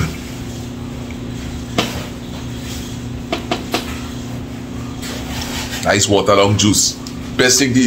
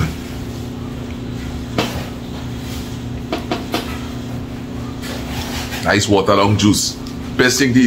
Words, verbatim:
Nice water long juice. Best thing